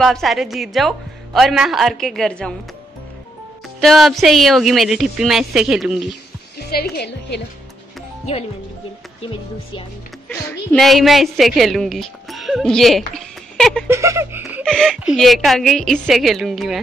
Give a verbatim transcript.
आप सारे जीत जाओ और मैं हार के घर जाऊं। तो अब से ये होगी मेरी ठिप्पी, मैं इससे खेलूंगी। इससे भी खेलो खेलो, ये वाली मेरी, ये, ये मेरी दूसरी आ गई। नहीं मैं इससे खेलूंगी। ये ये कहाँ गई, इससे खेलूंगी मैं।